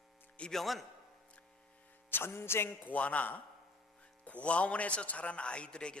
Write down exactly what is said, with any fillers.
이 병은 전쟁 고아나 고아원에서 자란 아이들에게